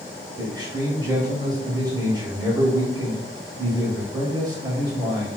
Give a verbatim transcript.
The extreme gentleness of his nature, never weakening, neither the firmness of his mind,